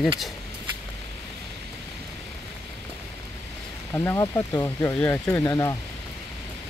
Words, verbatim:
ঠিক আছে。하나가 봐도 요 예 저기 내나